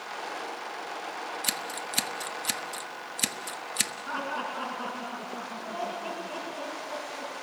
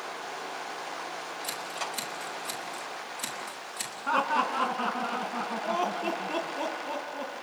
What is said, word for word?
(no speech)